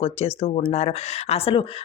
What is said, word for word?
తీసుకొచ్చేస్తూ ఉన్నారు. అసలు